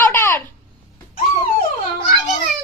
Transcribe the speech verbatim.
powder